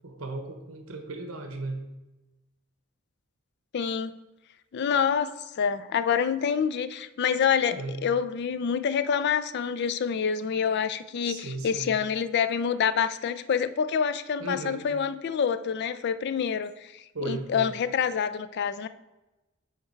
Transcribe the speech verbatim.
o palco com tranquilidade, né? Sim. Nossa, agora eu entendi. Mas olha, Uhum. eu vi muita reclamação disso mesmo, e eu acho que Sim, esse sim. ano eles devem mudar bastante coisa, porque eu acho que ano passado foi o Uhum. ano piloto, né? Foi o primeiro, Foi, em- ano foi. retrasado no caso, né?